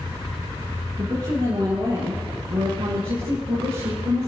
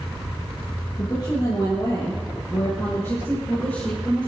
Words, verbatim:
The butcher then went away, whereupon the gypsy pulled the sheep from the